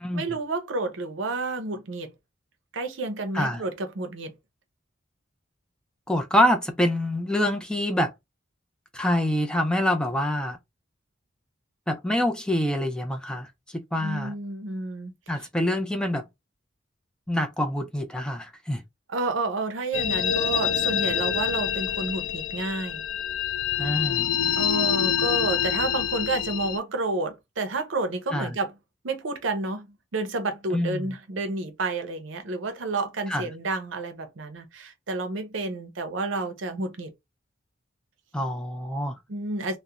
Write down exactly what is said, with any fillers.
ไม่รู้อืมว่าโกรธหรือว่าหงุดหงิด ใกล้เคียงกันไหม? ค่โกระ ธกับหงุดหงิด โกรธก็อาจจะเป็นเรื่องที่แบบใครทำให้เราแบบว่า แบบไม่โอเค อะไรอย่างเงี้ยมั้งคะ คิดวอ่า ืม ๆ อาจจะเป็นเรื่องที่มันแบบ หนักกว่าหงุดหงิดอะค่ะ เออ ๆ ๆ ถ้าอย่างงั้นก็ส่วนใหญ่เราว่าเราเป็นคนหงุดหงิดง่าย อา เออ ก็ แต่ถ้าบางคนก็อาจจะมองว่าโกรธ แต่ถ้าโกรธนี่ก็คเ่หมือนะ กับไม่พูดกันเนาะ เดินสะบัดตูด เดิน อืม เดินหนีไป อะไรอย่างเงี้ย หรือว่าทะเลาะกันคเ่สียงะ ดัง อะไรแบบนั้นน่ะ แต่เราไม่เป็น แต่ว่าเราจะหงุดหงิด อ๋อ อืม อาจ